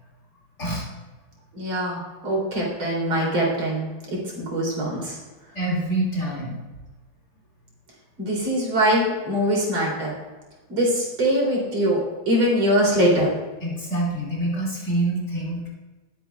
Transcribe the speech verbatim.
Yeah, oh Captain, my Captain, it's goosebumps. Every time. This is why movies matter. They stay with you even years later. Exactly. They make us feel, think,